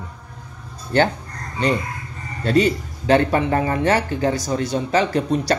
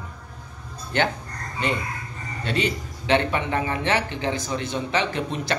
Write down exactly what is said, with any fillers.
Ya, nih. Jadi dari pandangannya ke garis horizontal ke puncak